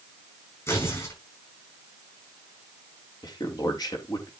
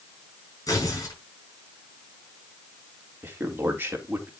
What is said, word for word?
If your lordship would